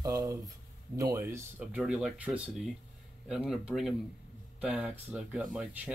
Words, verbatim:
of noise, of dirty electricity, and I'm going to bring them back so that I've got my channel